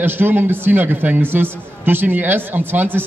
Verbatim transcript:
Erstürmung des Sina-Gefängnisses durch den I S am zwanzigsten